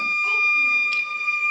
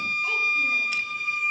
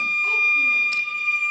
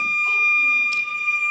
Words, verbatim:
(no speech)